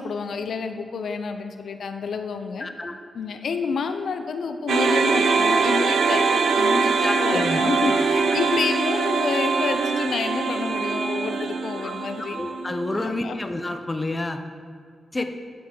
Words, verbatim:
சாப்பிடுவாங்க. இல்ல எனக்கு உப்பு வேணாம் அப்படின்னு சொல்லிட்டு அந்த அளவு அவங்க. ஆஹா. ம் எங்க மாமனாருக்கு வந்து உப்பு மீறவே மாட்டாங்க. எங்க வீட்ல சரிங்க. இப்படி மூணு இத வச்சுட்டு நான் என்ன பண்ண முடியும்? ஒவ்வொருத்தருக்கும் ஒவ்வொரு மாதிரி. அது ஒரு ஒரு வீட்லயும் அப்படிதான் இருக்கும் இல்லையா? சரி.